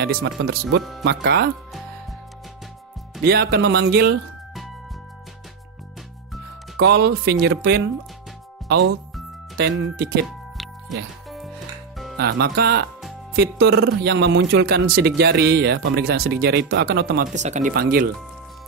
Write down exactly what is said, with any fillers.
di smartphone tersebut, maka dia akan memanggil call fingerprint authenticate ya. Nah, maka fitur yang memunculkan sidik jari ya, pemeriksaan sidik jari itu akan otomatis akan dipanggil